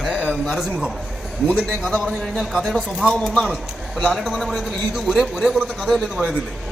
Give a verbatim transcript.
നരസിംഹം മൂന്നിൻ്റെയും കഥ പറഞ്ഞു കഴിഞ്ഞാൽ കഥയുടെ സ്വഭാവം ഒന്നാണ്. ഇപ്പോൾ ലാലേട്ടൻ തന്നെ പറയത്തില്ല, ഇത് ഒരേ ഒരേ പോലത്തെ കഥയല്ലേ എന്ന് പറയത്തില്ലേ.